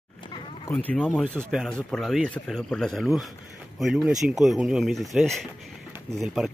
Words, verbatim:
Continuamos estos pedazos por la vida, este periodo por la salud. Hoy lunes cinco de junio de dos mil veintitrés, desde el parque